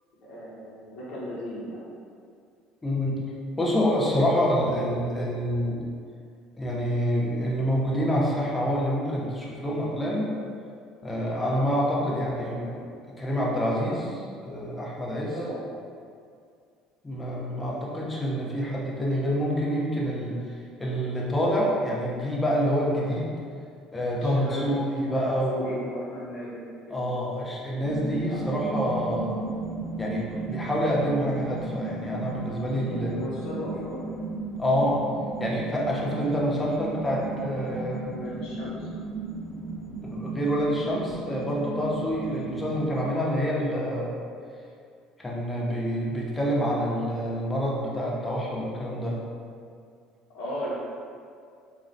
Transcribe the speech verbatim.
ده كان لذيذ يعني. إمم. بُص، هو الصراحة ال ال ال يعني اللي موجودين على الساحة هو اللي ممكن تشوف لهم أفلام، آآ على ما أعتقد يعني كريم عبد العزيز، آآ أحمد عز. طبعًا. ما ما أعتقدش إن في حد تاني غير ممكن يمكن ال اللي طالع يعني الجيل بقى اللي هو الجديد، آآ طه الشباب دسوقي بقى و دسوقي وأحمد مالك. آه، الش الناس دي الصراحة يعني بيحاولوا يقدّموا حاجة هادفة، يعني أنا بالنسبة لي ال بيوصّلوا أفكار. آه، يعني ف شُفت أنت المسلسل بتاعة ولاد الشمس. غير ولاد الشمس، آآ برضه طه دسوقي المسلسل اللي كان عاملها اللي هي ال كان بي بيتكلّم عن ال المرض بتاع التوحُّد والكلام ده. آه.